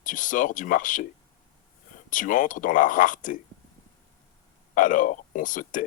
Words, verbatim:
Tu sors du marché. Tu entres dans la rareté. Alors, on se tait.